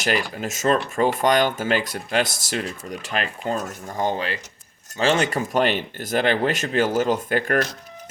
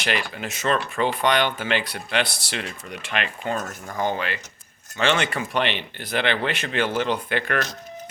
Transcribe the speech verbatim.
shape and a short profile that makes it best suited for the tight corners in the hallway. My only complaint is that I wish it'd be a little thicker